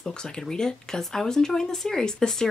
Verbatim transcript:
spoke so I could read it because I was enjoying the series. This series